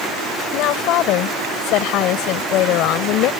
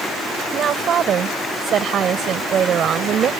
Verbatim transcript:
"Now, Father," said Hyacinth later on, when Nook